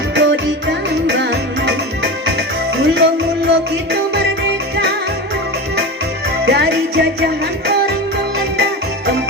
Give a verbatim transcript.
di kambang mulo-mulo kita merdeka dari jajahan orang Belanda.